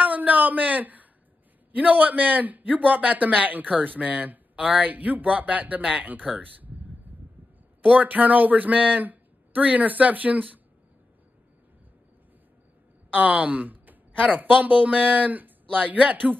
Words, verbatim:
Tylenol, man. You know what, man? You brought back the Madden curse, man. All right? You brought back the Madden curse. Four turnovers, man. Three interceptions. Um, had a fumble, man. Like, you had two